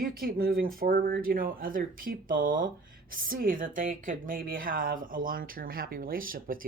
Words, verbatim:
you keep moving forward, you know, other people see that they could maybe have a long-term happy relationship with you.